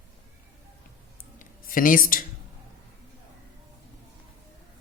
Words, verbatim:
finished.